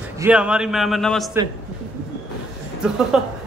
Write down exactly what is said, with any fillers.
ये हमारी मैम है, नमस्ते। तो